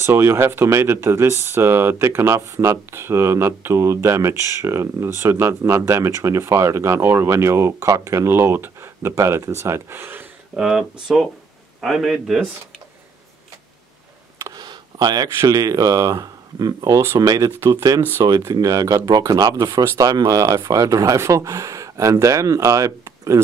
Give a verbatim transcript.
So you have to make it at least uh, thick enough not uh, not to damage, uh, so not not damage when you fire the gun or when you cock and load the pellet inside. Uh, so I made this. I actually uh, also made it too thin, so it uh, got broken up the first time uh, I fired the rifle, and then I